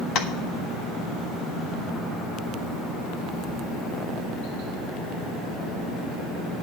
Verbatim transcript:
(no speech)